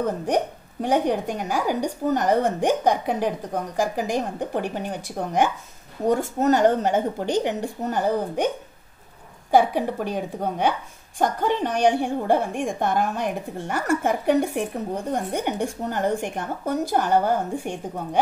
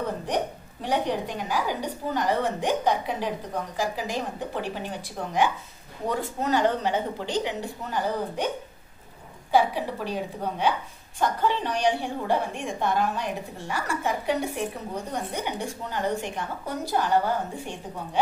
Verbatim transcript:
வந்து மிளகு எடுத்தீங்கன்னா ரெண்டு ஸ்பூன் அளவு வந்து கற்கண்டு எடுத்துக்கோங்க. கற்கண்டையும் வந்து பொடி பண்ணி வச்சுக்கோங்க. ஒரு ஸ்பூன் அளவு மிளகு பொடி, ரெண்டு ஸ்பூன் அளவு வந்து கற்கண்டு பொடி எடுத்துக்கோங்க. சர்க்கரை நோயாளிகள் கூட வந்து இதை தாராளமாக எடுத்துக்கலாம். நான் கற்கண்டு சேர்க்கும் போது வந்து ரெண்டு ஸ்பூன் அளவு சேர்க்காம கொஞ்சம் அளவாக வந்து சேர்த்துக்கோங்க.